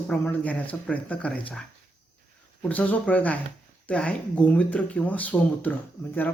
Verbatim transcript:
प्रमाणात घेण्याचा प्रयत्न करायचा आहे. पुढचा जो प्रयोग आहे ते आहे गोमूत्र किंवा स्वमूत्र, म्हणजे त्याला